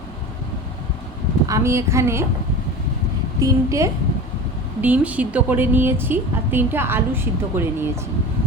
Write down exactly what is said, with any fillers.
আমি এখানে তিনটে ডিম সিদ্ধ করে নিয়েছি আর তিনটে আলু সিদ্ধ করে নিয়েছি।